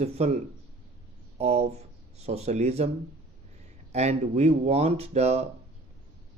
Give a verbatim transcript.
principle of socialism, and we want the